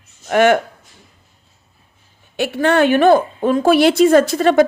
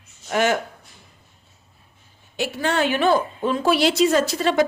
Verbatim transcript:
एक ना you know उनको ये चीज़ अच्छी तरह